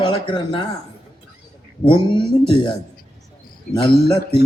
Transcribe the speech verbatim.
வளர்க்குறேன்னா ஒன்றும் செய்யாது. நல்லா